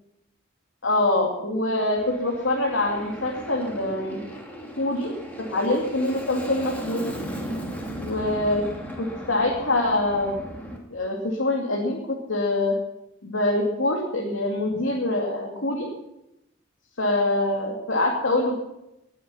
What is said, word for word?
اه، وكنت بتفرج على مسلسل آه، كوري، اتعلمت منه كام كلمة كوري. وكنت ساعتها آه، في شغلي القديم كنت آه، بريبورت لمدير آه، كوري. ف... فقعدت اقول له